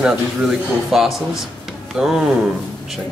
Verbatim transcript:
Out these really cool fossils. Boom. Check